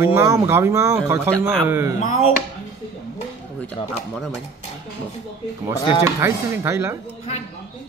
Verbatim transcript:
mình mau mà có mình mau khỏi không mau mau chặt ập mở ra mình một xem thấy xem thấy lắm